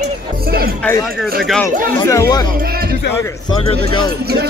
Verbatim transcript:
Hey, Thugger the goat. You said what? You said Thugger the goat.